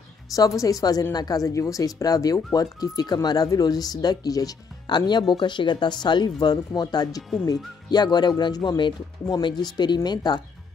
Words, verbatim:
Só vocês fazendo na casa de vocês pra ver o quanto que fica maravilhoso isso daqui, gente. A minha boca chega a estar salivando com vontade de comer. E agora é o grande momento, o momento de experimentar.